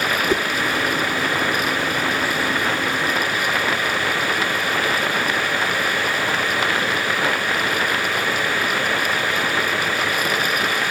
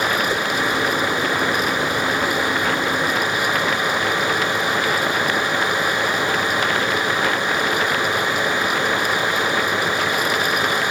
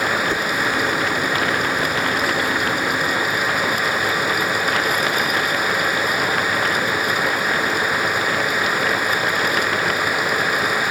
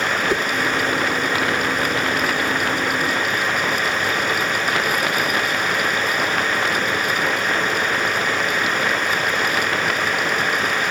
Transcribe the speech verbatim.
(no speech)